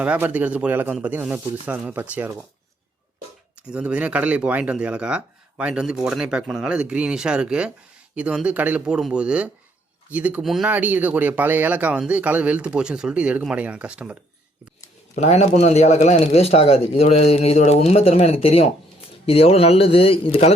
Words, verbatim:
வியாபாரத்துக்கு எடுத்துகிட்டு போகிற ஏலக்காய் வந்து பார்த்திங்கன்னா இந்த மாதிரி புதுசாக அந்த மாதிரி பச்சையாக இருக்கும். இது வந்து பார்த்திங்கன்னா கடையில் இப்போ வாங்கிட்டு வந்த ஏலக்காய் வாங்கிட்டு வந்து இப்போ உடனே பேக் பண்ணதுனால இது க்ரீனிஷாக இருக்குது. இது வந்து கடையில் போடும்போது இதுக்கு முன்னாடி இருக்கக்கூடிய பழைய ஏலக்காய் வந்து கலர் வெளுத்து போச்சுன்னு சொல்லிட்டு இது எடுக்க மாட்டேங்கிறாங்க கஸ்டமர். இப்போ நான் என்ன பண்ணுவேன், அந்த ஏலக்காய்லாம் எனக்கு வேஸ்ட் ஆகாது. இதோட இதோட உண்மை தன்மை எனக்கு தெரியும். இது எவ்வளோ நல்லது, இது கலர்